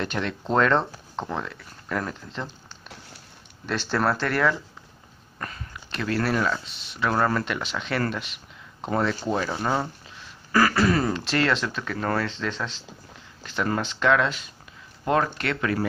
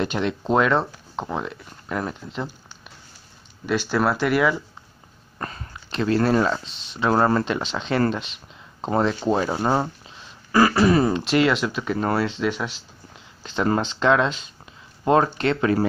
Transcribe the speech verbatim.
hecha de cuero, como de, espérenme tantito, de este material que vienen las regularmente las agendas, como de cuero, ¿no? Sí, yo acepto que no es de esas que están más caras, porque primero